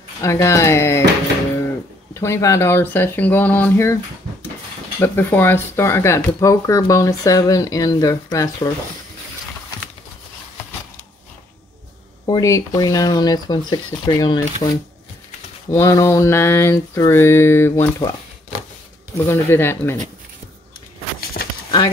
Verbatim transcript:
I got a twenty-five dollar session going on here. But before I start, I got the poker, bonus seven, and the wrestler. forty-eight forty-nine on this one, sixty-three on this one. one oh nine through one twelve. We're going to do that in a minute.